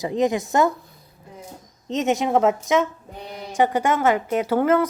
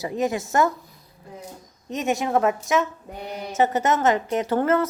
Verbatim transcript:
이해됐어? 네. 이해되시는 거 맞죠? 네. 자, 그 다음 갈게. 동명사